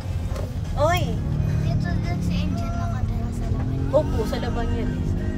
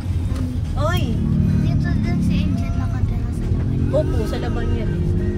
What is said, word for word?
Uy! Dito dun si Angel nakatira sa laban. Opo, sa laban yan.